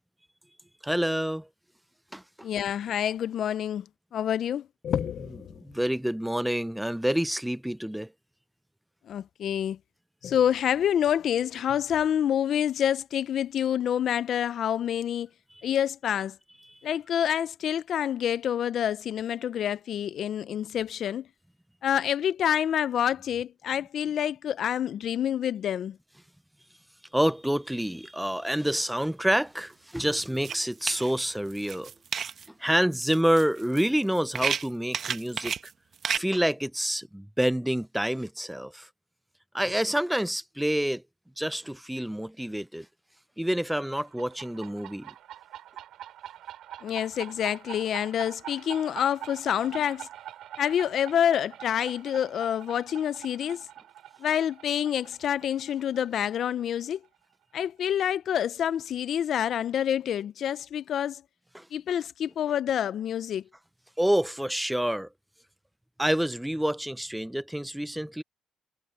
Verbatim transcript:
Hello. Yeah, hi, good morning. How are you? Very good morning. I'm very sleepy today. Okay. So, have you noticed how some movies just stick with you no matter how many years pass? Like, uh, I still can't get over the cinematography in Inception. Uh, every time I watch it, I feel like I'm dreaming with them. Oh, totally. Uh, and the soundtrack just makes it so surreal. Hans Zimmer really knows how to make music feel like it's bending time itself. I, I sometimes play it just to feel motivated, even if I'm not watching the movie. Yes, exactly. And uh, speaking of soundtracks, have you ever tried uh, uh, watching a series while paying extra attention to the background music? I feel like uh, some series are underrated just because people skip over the music. Oh, for sure. I was rewatching Stranger Things recently.